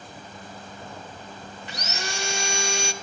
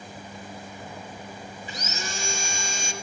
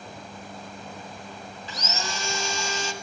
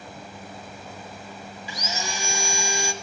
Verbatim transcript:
(no speech)